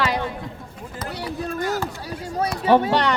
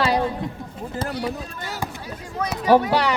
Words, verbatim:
Ông bà